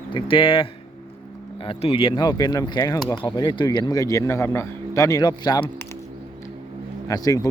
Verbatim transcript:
ตั้งแต่ตู้เย็นเขาเป็นน้ำแข็งเขาก็เข้าไปได้ตู้เย็นมันก็เย็นนะครับเนาะตอนนี้รอบสามซึ่ง